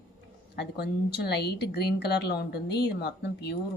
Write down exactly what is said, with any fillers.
అది కొంచెం light green కలర్లో ఉంటుంది. ఇది మొత్తం ప్యూర్